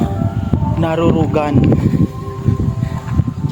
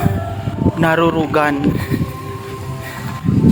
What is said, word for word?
narurugan.